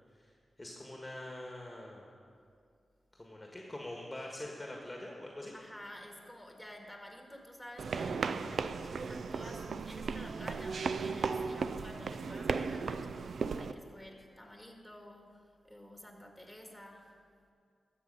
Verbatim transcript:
Es como una... ¿Como una qué? ¿Como un bar cerca de la playa o algo así? Ajá, es como ya en Tamarindo, tú sabes que cuando vas, vienes a la playa, vienes a ir a un lugar donde puedas caminar, hay que escoger Tamarindo eh, o Santa Teresa.